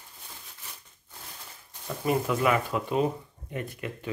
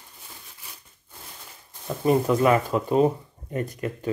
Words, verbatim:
Hát mint az látható, egy, kettő,